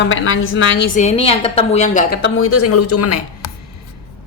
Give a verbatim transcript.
sampai nangis-nangis. Ini yang ketemu, yang nggak ketemu itu sing lucu meneh.